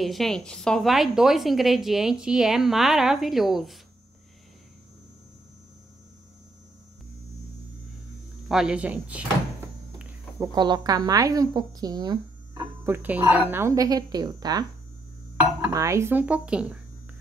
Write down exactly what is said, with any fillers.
Gente, só vai dois ingredientes e é maravilhoso. Olha, gente, vou colocar mais um pouquinho, porque ainda não derreteu, tá? Mais um pouquinho.